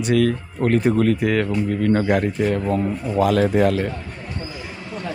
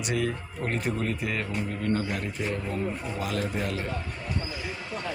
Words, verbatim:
যে অলিতে গলিতে এবং বিভিন্ন গাড়িতে এবং ওয়ালে দেয়ালে